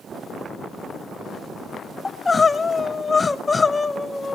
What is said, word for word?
(no speech)